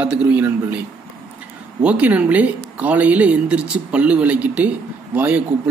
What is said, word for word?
பார்த்துக்குருவீங்க நண்பர்களே. ஓகே நண்பர்களே, காலையில் எந்திரிச்சு பல்லு விளக்கிட்டு வாயை கூப்பிட